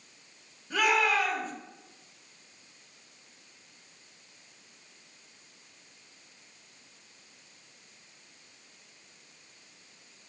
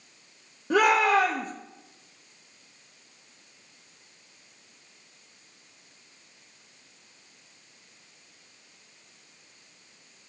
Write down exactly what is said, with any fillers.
Live!